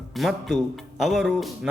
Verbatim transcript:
ಮತ್ತು ಅವರು